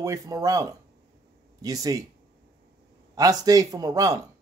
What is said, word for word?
away from around them. You see, I stayed from around them.